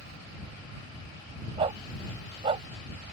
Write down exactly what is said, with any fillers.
(no speech)